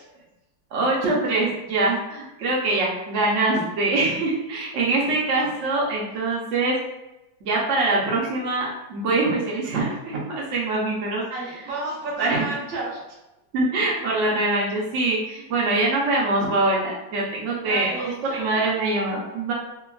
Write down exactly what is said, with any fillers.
ocho tres, ya. Creo que ya, ganaste. En este caso, entonces, ya para la próxima voy a especializarme más en mamíferos Vale, vamos por la para, revancha. por la revancha. Sí, bueno, ya nos vemos, Paola. Ya tengo que, Vale, justo mi madre me llama.